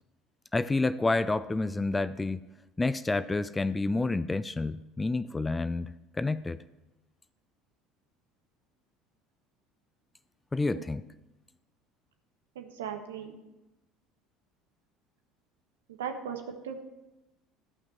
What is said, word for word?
I feel a quiet optimism that the next chapters can be more intentional, meaningful, and connected. What do you think? Exactly. That perspective